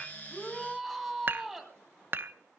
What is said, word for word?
(no speech)